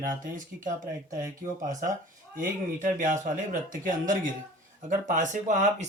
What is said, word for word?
आते हैं। इसकी क्या प्रायिकता है कि वो पासा एक मीटर व्यास वाले वृत्त के अंदर गिरे। अगर पासे को आप